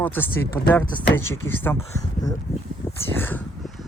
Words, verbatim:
подертостей, чи якихось там цих